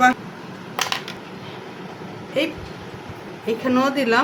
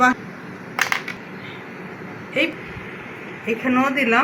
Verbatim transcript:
এই এখানেও দিলাম।